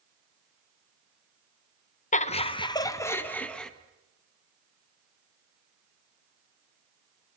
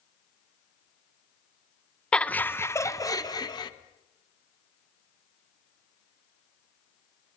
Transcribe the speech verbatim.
(no speech)